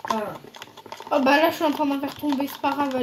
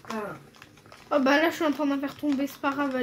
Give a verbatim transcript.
Voilà. Oh bah là je suis en train d'en faire tomber, c'est pas grave.